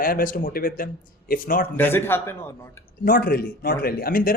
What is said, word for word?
Try our best to motivate them. If not, does it happen or not? Not really. Not, not really. I mean, there